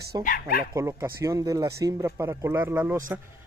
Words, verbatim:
a la colocación de la cimbra para colar la losa,